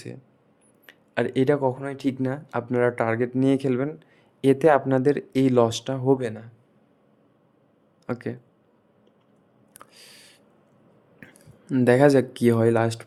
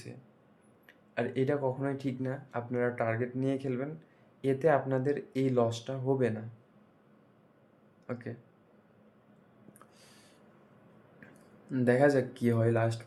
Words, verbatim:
আর এটা কখনোই ঠিক না। আপনারা টার্গেট নিয়ে খেলবেন, এতে আপনাদের এই লসটা হবে না। ওকে, দেখা যাক কী হয় লাস্ট